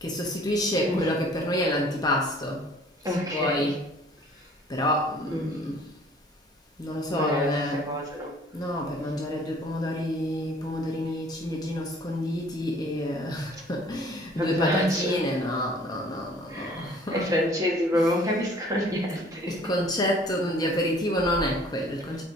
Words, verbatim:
che sostituisce mm. quello che per noi è l'antipasto. Okay. Poi, però, mm. non lo so. Non è eh, cose, no? No, per mangiare due pomodori, pomodorini ciliegino sconditi e due patatine, no, no, no, no. I francesi proprio non capiscono niente. Il concetto di aperitivo non è quello. Il concetto